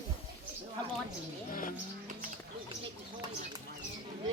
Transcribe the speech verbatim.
ทวารอย่างนี้